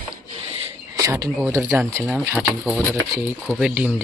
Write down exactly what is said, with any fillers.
satin কবুতর জানছিলাম satin কবুতর হচ্ছে এই খোপের ডিম